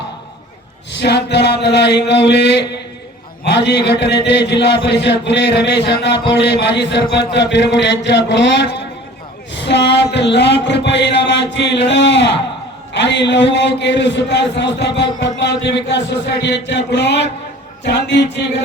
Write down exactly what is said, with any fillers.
शांतराम इंगवले, माजी गटनेते जिल्हा परिषद पुणे रमेश अण्णा पवळे, माजी सरपंच बिरगुड यांच्याकडून सात लाख रुपये इनामाची लढत आणि लहुभाऊ केरू सुतार संस्थापक पद्मावती विकास सोसायटी यांच्याकडून चांदीची